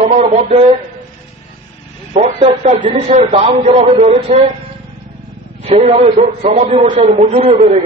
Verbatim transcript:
সময়ের মধ্যে প্রত্যেকটা জিনিসের দাম যেভাবে বেড়েছে সেইভাবে শ্রম দিবসের মজুরিও বেড়ে